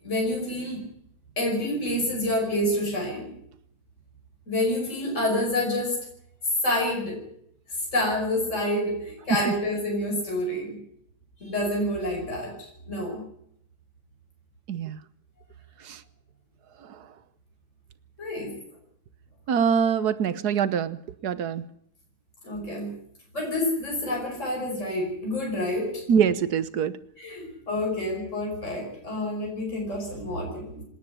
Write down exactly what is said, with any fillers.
when you feel every place is your place to shine, when you feel others are just side stars or side characters in your story. It doesn't go like that. No. Yeah. Nice. Uh, what next? No, your turn. Your turn. Okay. But this this rapid fire is right. Good, right? Yes, it is good. Okay, perfect. Uh, let me think of some more things.